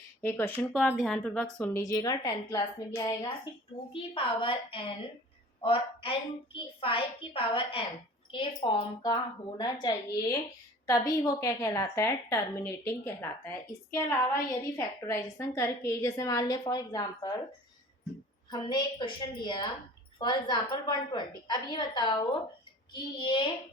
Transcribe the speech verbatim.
एक क्वेश्चन को आप ध्यानपूर्वक सुन लीजिएगा, टेंथ क्लास में भी आएगा कि टू की पावर एन और एन की फाइव की पावर एन के फॉर्म का होना चाहिए, तभी वो क्या कहलाता है, टर्मिनेटिंग कहलाता है। इसके अलावा यदि फैक्टराइजेशन करके, जैसे मान लिया फॉर एग्जांपल हमने एक क्वेश्चन लिया फॉर एग्जांपल वन ट्वेंटी, अब ये बताओ कि ये